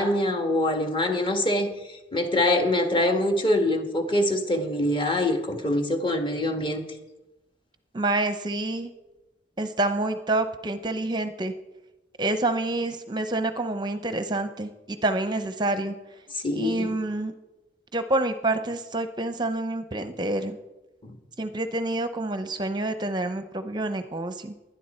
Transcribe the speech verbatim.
o Alemania, no sé, me, trae, me atrae mucho el enfoque de sostenibilidad y el compromiso con el medio ambiente. Mae, sí, está muy top, qué inteligente. Eso a mí s- me suena como muy interesante y también necesario. Y Sí, mm, yo por mi parte estoy pensando en emprender. Siempre he tenido como el sueño de tener mi propio negocio.